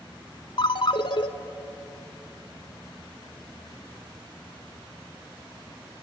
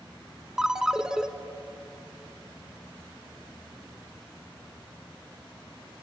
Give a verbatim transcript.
(no speech)